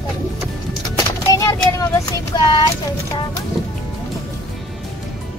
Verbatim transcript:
Oke, ini harganya lima belas ribu guys. Jangan lupa.